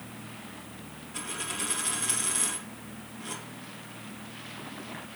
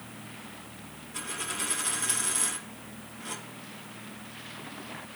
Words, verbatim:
(no speech)